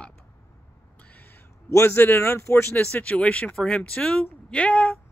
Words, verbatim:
Was it an unfortunate situation for him too? Yeah.